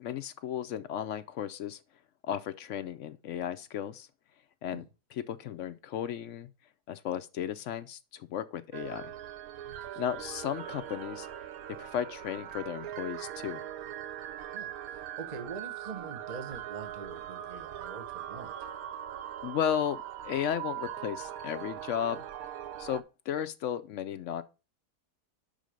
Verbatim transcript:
Many schools and online courses offer training in A I skills, and people can learn coding as well as data science to work with A I. Now, some companies they provide training for their employees too. Huh. Okay, what if someone doesn't want to work with A I or technology? Well, A I won't replace every job, so there are still many non